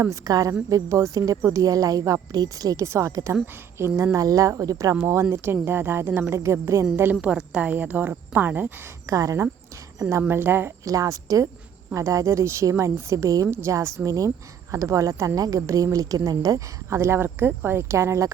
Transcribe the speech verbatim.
നമസ്കാരം. ബിഗ് ബോസിൻ്റെ പുതിയ ലൈവ് അപ്ഡേറ്റ്സിലേക്ക് സ്വാഗതം. ഇന്ന് നല്ല ഒരു പ്രമോ വന്നിട്ടുണ്ട്. അതായത് നമ്മുടെ ഗബ്രി എന്തായാലും പുറത്തായി, അത് ഉറപ്പാണ്. കാരണം നമ്മളുടെ ലാസ്റ്റ് അതായത് ഋഷിയും അൻസിബയും ജാസ്മിനെയും അതുപോലെ തന്നെ ഗബ്രിയും വിളിക്കുന്നുണ്ട്. അതിലവർക്ക് വയ്ക്കാനുള്ള